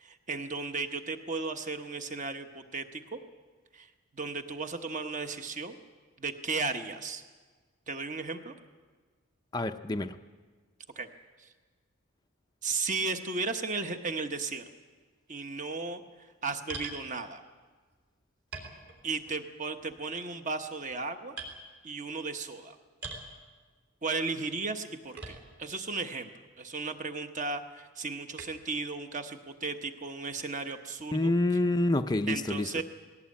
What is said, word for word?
en donde yo te puedo hacer un escenario hipotético, donde tú vas a tomar una decisión de qué harías. ¿Te doy un ejemplo? A ver, dímelo. Ok. Si estuvieras en el, en el desierto y no has bebido nada, y te, te ponen un vaso de agua y uno de soda, ¿cuál elegirías y por qué? Eso es un ejemplo. Es una pregunta sin mucho sentido, un caso hipotético, un escenario absurdo. Mm, ok, listo, Entonces, listo.